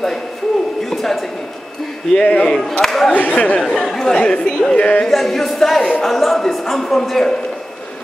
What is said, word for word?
Like, whew, Utah technique. Yay. You know? I love it. You like, see? Yeah. You got your style. I love this. I'm from there.